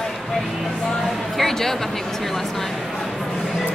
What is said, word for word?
Carrie Job, I think, was here last night.